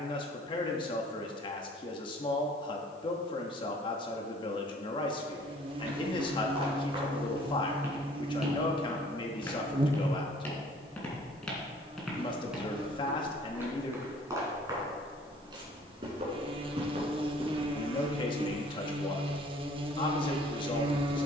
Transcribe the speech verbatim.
Having thus prepared himself for his task, he has a small hut built for himself outside of the village in a rice field, and in this hut he keeps up a little fire, which on no account may be suffered to go out. He must observe a fast, and may neither and in no case may he touch water. Opposite result